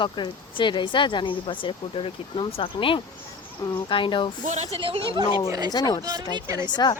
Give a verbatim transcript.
चाहिँ रहेछ जहाँनिर बसेर फोटोहरू खिच्नु पनि सक्ने काइन्ड अफ नौ हुन्छ नि हो त्यस्तो टाइपको रहेछ